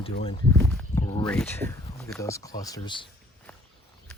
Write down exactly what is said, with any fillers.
Doing great. Look at those clusters.